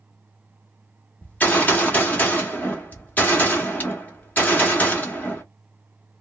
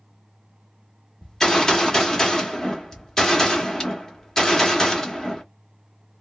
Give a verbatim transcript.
(no speech)